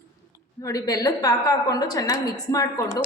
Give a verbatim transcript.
ನೋಡಿ ಬೆಲ್ಲದ ಪಾಕ ಹಾಕ್ಕೊಂಡು ಚೆನ್ನಾಗಿ ಮಿಕ್ಸ್ ಮಾಡಿಕೊಂಡು